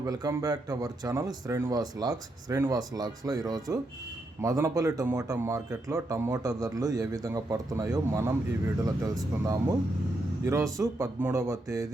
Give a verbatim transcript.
Welcome back to our channel Srinivas lakhs Srinivas లాక్స్లో ఈరోజు Madanapalle tomato మార్కెట్లో tomato ధరలు ఏ విధంగా పడుతున్నాయో మనం ఈ వీడియోలో తెలుసుకుందాము. ఈరోజు పదమూడవ తేదీ